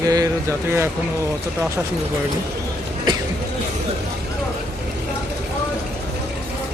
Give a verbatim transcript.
এর যাত্রীরা এখনো অতটা আসা শুরু করেনি।